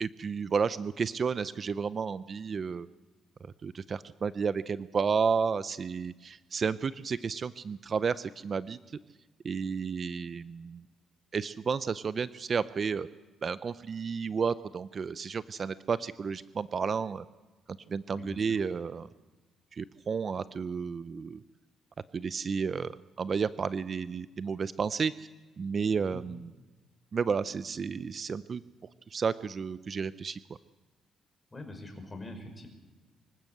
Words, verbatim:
et puis voilà, je me questionne, est-ce que j'ai vraiment envie, heu heu, de de faire toute ma vie avec elle ou pas? C'est c'est un peu toutes ces questions qui me traversent et qui m'habitent et mmh et souvent ça survient, tu sais, après, heu, bah, un conflit ou autre donc heu, c'est sûr que ça n'aide pas psychologiquement parlant, heu, quand tu viens de t'engueuler, heu, tu es prompt à te à te laisser, heu, envahir par les les les les mauvaises pensées mais hem, mais voilà, c'est c'est c'est un peu pour tout ça que je que j'y réfléchis, quoi. Ouais, bah, si je comprends bien effectivement